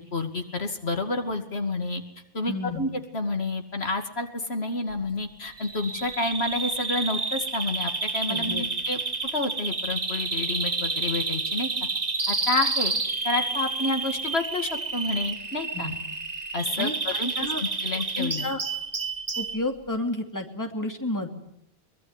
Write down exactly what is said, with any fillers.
पोरगी खरंच बरोबर बोलते म्हणे, तुम्ही करून हं. घेतलं म्हणे, पण आजकाल तसं नाहीये ना म्हणे आणि तुमच्या टाईमाला हे सगळं नव्हतंच ना म्हणे. आपल्या टाईमाला म्हणे बरोबर. ते कुठं होतं हे पुरणपोळी रेडीमेड वगैरे भेटायची नाही का. आता आहे, तर आता आपण ह्या गोष्टी बदलू शकतो म्हणे, नाही का. हं. असं आणि करून ते अशा संतुलन ठेवलं. गोष्टींचा उपयोग करून घेतला किंवा थोडीशी मदत